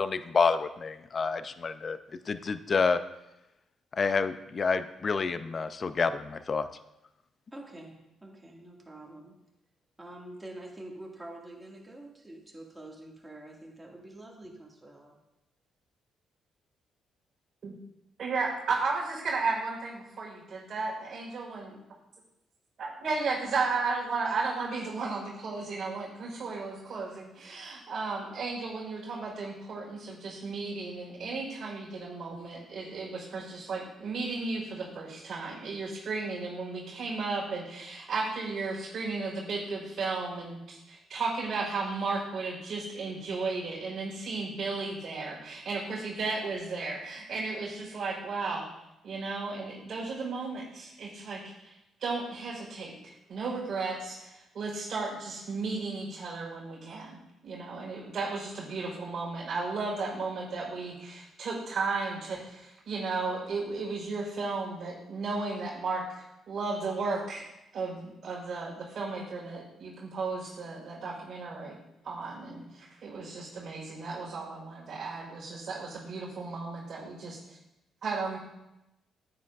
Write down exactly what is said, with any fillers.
Don't even bother with me. Uh, I just wanted to. It, it, it, uh, I have. Yeah, I really am uh, still gathering my thoughts. Okay. Okay. No problem. Um, then I think we're probably going to go to to a closing prayer. I think that would be lovely, Consuelo. Yeah, I, I was just gonna add one thing before you did that, Angel. When yeah, yeah, because I, I don't want I don't want to be the one on the closing. I want Consuelo's closing. Um, Angel, when you were talking about the importance of just meeting, and anytime you get a moment, it, it was just like meeting you for the first time at your screening. And when we came up, and after your screening of the Bid Good film, and talking about how Mark would have just enjoyed it, and then seeing Billy there, and of course Yvette was there, and it was just like, wow, you know, and it, those are the moments. It's like, don't hesitate, no regrets, let's start just meeting each other when we can, you know, and it, that was just a beautiful moment. I love that moment that we took time to, you know, it, it was your film, that knowing that Mark loved the work of of the, the filmmaker that you composed the, that documentary on, and it was just amazing. That was all I wanted to add, was just that was a beautiful moment that we just had a